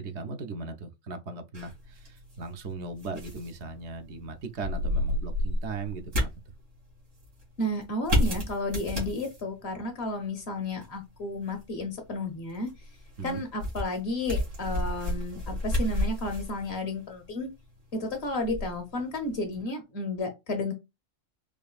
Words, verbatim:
Dari kamu tuh gimana tuh? Kenapa nggak pernah langsung nyoba gitu, misalnya dimatikan atau memang blocking time gitu, kenapa tuh? Nah, awalnya kalau di Andy itu karena kalau misalnya aku matiin sepenuhnya, hmm. kan apalagi um, apa sih namanya, kalau misalnya ada yang penting, itu tuh kalau di telepon kan jadinya nggak kedeng